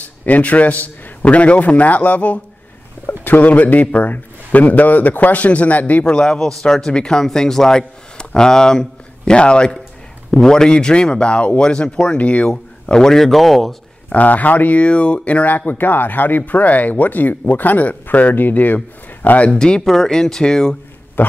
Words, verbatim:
interests. We're going to go from that level to a little bit deeper. The, the, the questions in that deeper level start to become things like, um, yeah, like, what do you dream about? What is important to you? Uh, what are your goals? Uh, how do you interact with God? How do you pray? What do you? What kind of prayer do you do? Uh, deeper into the